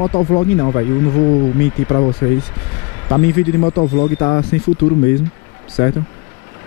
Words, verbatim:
Motovlog não, velho, eu não vou mentir pra vocês. Pra mim vídeo de motovlog tá sem futuro mesmo, certo?